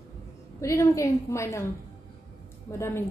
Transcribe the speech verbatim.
Pwede naman kayong kumain ng madaming